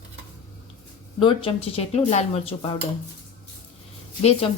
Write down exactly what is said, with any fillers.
દોઢ ચમચી જેટલું લાલ મરચું પાવડર, બે ચમચી